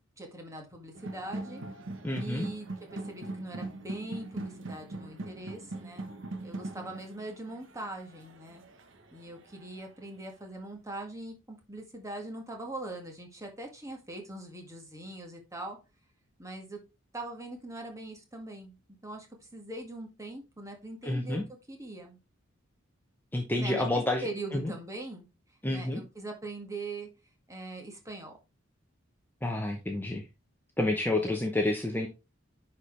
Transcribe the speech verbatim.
tinha terminado publicidade uhum. e tinha percebido que não era bem publicidade o meu interesse, né? Eu gostava mesmo era de montagem, né? E eu queria aprender a fazer montagem e com publicidade não estava rolando. A gente até tinha feito uns videozinhos e tal, mas eu estava vendo que não era bem isso também. Então acho que eu precisei de um tempo, né, para entender uhum. o que eu queria. Entendi. Né? A montagem... Nesse período uhum. também, uhum. né, eu quis aprender é, espanhol. Ah, entendi. Também tinha outros interesses em